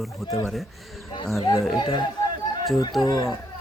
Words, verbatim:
হতে পারে। আর এটা যেহেতু